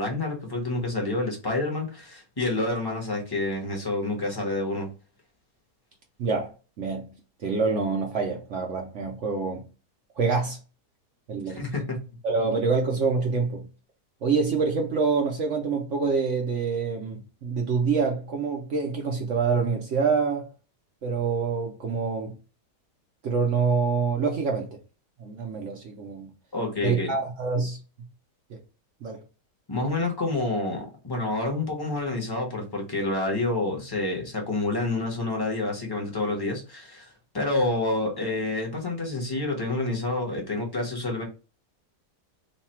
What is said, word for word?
Ragnarok, que fue el último que salió, el Spider-Man, y el Lord, hermano, sabes que eso nunca sale de uno. Ya, bien. Sí, el LOL no, no falla, la verdad. Es un juego, juegazo, el LOL. Pero, pero igual consumo mucho tiempo. Oye, sí, por ejemplo, no sé, cuéntame un poco de, de, de tus días, ¿cómo, qué, qué consiste? ¿Vas a la universidad? Pero como cronológicamente. Dámelo así como... Ok, ok. Delgadas. Ya, dale. Más o menos como, bueno, ahora es un poco más organizado por- porque el horario se, se acumula en una zona horaria básicamente todos los días, pero eh, es bastante sencillo, lo tengo organizado, eh, tengo clases usualmente